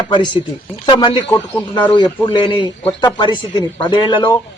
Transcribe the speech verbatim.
పరిస్థితి. ఎంతమంది కొట్టుకుంటున్నారు, ఎప్పుడు లేని కొత్త పరిస్థితిని పదేళ్లలో